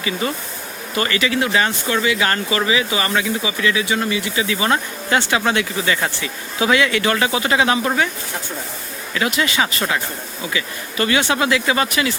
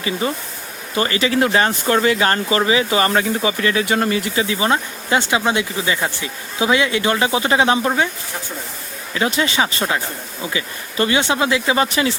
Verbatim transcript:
কিন্তু তো এটা কিন্তু ডান্স করবে, গান করবে। তো আমরা কিন্তু কপিরাইটের জন্য মিউজিকটা দিব না, জাস্ট আপনাদেরকে একটু দেখাচ্ছি। তো ভাইয়া এই ঢোলটা কত টাকা দাম পড়বে? সাতশো টাকা। এটা হচ্ছে সাতশো টাকা। ওকে, তো ভিউয়ার্স আপনারা দেখতে পাচ্ছেন